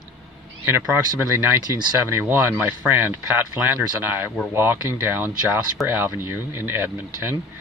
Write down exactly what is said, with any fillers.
In approximately nineteen seventy-one, my friend Pat Flanders and I were walking down Jasper Avenue in Edmonton